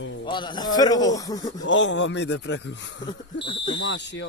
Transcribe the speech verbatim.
O, na, na prvu. Ovo vam ide preko. Tomaš i